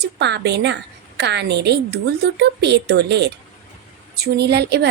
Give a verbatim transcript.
কিচ্ছু পাবে না, কানের এই দুল দুটো পেতলের। চুনিলাল এবার